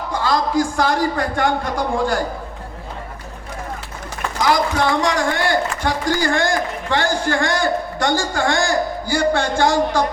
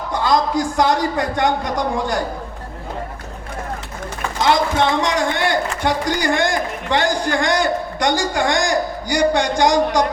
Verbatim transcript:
तो आपकी सारी पहचान खत्म हो जाएगी। आप ब्राह्मण हैं, क्षत्रिय हैं, वैश्य हैं, दलित हैं, ये पहचान तब